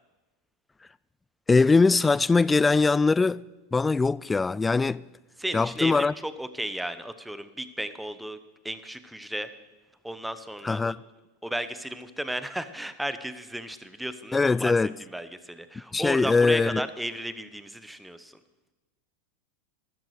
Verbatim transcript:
Evrimin saçma gelen yanları bana yok ya. Yani Senin için yaptığım evrim ara... çok okey yani. Atıyorum Big Bang oldu, en küçük hücre. Ondan sonra o, Haha. o belgeseli muhtemelen herkes izlemiştir. Biliyorsun değil mi o Evet, evet. bahsettiğim belgeseli? Şey Oradan buraya e, kadar evrilebildiğimizi düşünüyorsun.